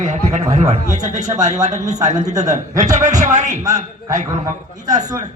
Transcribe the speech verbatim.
या ठिकाणी भारी वाटत. याच्यापेक्षा भारी वाटत मी सांगन तिथं तर. याच्यापेक्षा भारी मग काय करू मग? तिथं सोड.